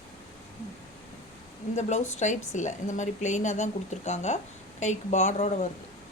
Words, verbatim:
இந்த blouse stripes இல்லை, இந்த மாதிரி பிளெயினாக தான் கொடுத்துருக்காங்க. கைக்கு பார்டரோடு வருது.